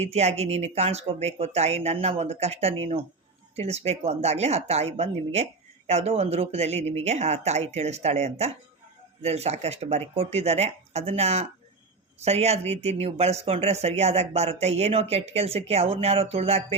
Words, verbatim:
ರೀತಿಯಾಗಿ ನೀನು ಕಾಣಿಸ್ಕೋಬೇಕು ತಾಯಿ, ನನ್ನ ಒಂದು ಕಷ್ಟ ನೀನು ತಿಳಿಸ್ಬೇಕು ಅಂದಾಗಲೇ ಆ ತಾಯಿ ಬಂದು ನಿಮಗೆ ಯಾವುದೋ ಒಂದು ರೂಪದಲ್ಲಿ ನಿಮಗೆ ಆ ತಾಯಿ ತಿಳಿಸ್ತಾಳೆ ಅಂತ ಇದರಲ್ಲಿ ಸಾಕಷ್ಟು ಬಾರಿ ಕೊಟ್ಟಿದ್ದಾರೆ. ಅದನ್ನು ಸರಿಯಾದ ರೀತಿ ನೀವು ಬಳಸ್ಕೊಂಡ್ರೆ ಸರಿಯಾದಾಗ ಬರುತ್ತೆ. ಏನೋ ಕೆಟ್ಟ ಕೆಲಸಕ್ಕೆ ಅವ್ರನ್ನ ಯಾರೋ ತುಳಿದಾಕ್ಬೇಕು